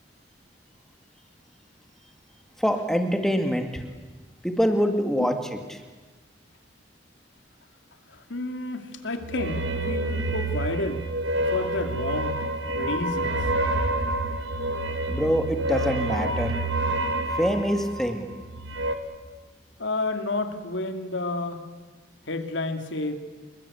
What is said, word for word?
For entertainment, people would watch it. Hmm, I think we would go viral for the wrong reasons. Bro, it doesn't matter. Fame is fame. Uh, not when the headline say